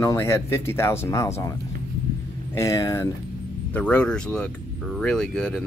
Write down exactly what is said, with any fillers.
only had fifty thousand miles on it, and the rotors look really good in